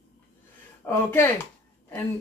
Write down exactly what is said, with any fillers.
Okay, and